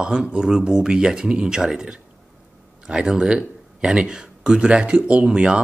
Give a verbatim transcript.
Allahın rübubiyyətini inkar edir. Aydındır? Yəni, qüdrəti olmayan